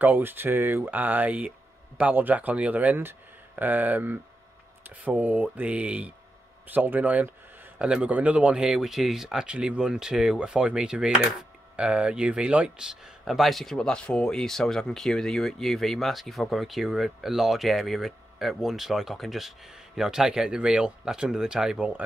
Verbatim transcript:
goes to a barrel jack on the other end um, for the soldering iron. And then we've got another one here which is actually run to a five metre reel of uh, U V lights. And basically what that's for is so as I can cure the U V mask. If I've got to cure a, a large area at, at once, like I can just, you know, take out the reel that's under the table